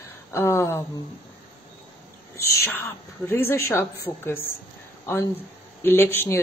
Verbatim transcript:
um, sharp, razor sharp focus on electioneering.